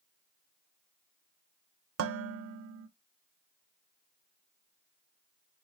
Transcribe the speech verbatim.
(no speech)